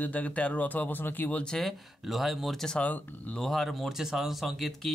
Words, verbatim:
তেরো অথবা প্রশ্ন কি বলছে লোহার মোর্চে লোহার মোর্চে সাধারণ সংকেত কি